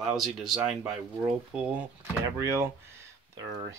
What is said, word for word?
lousy design by Whirlpool Cabrio. They're